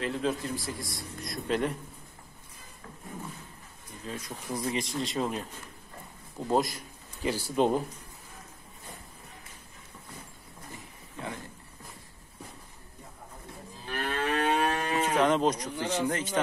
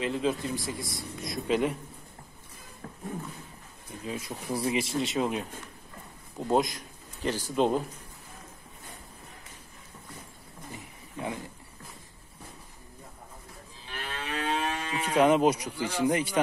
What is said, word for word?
elli dört yirmi sekiz şüpheli. Video çok hızlı geçince şey oluyor. Bu boş, gerisi dolu. Yani iki tane boş çıktı içinde. iki tane